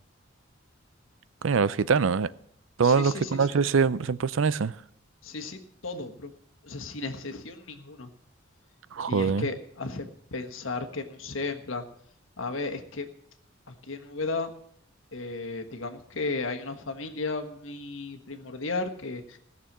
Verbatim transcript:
Coño, los gitanos, eh. Todos Sí, los sí, que sí, sí. conoces se, se han puesto en esa. Sí, sí, todo, bro. O sea, sin excepción ninguna. Y es Joder. que hace pensar que, no sé, en plan, a ver, es que aquí en Úbeda, eh, digamos que hay una familia muy primordial que